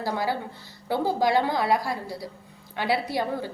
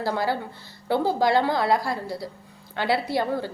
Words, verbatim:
அந்த மரம் ரொம்ப பலமாக அழகாக இருந்தது, அடர்த்தியாகவும் இருந்தது.